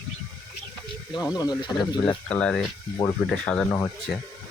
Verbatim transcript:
Black কালারে বরফিটা সাজানো হচ্ছে।